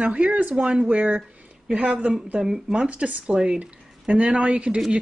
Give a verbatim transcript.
Now here is one where you have the, the month displayed, and then all you can do, you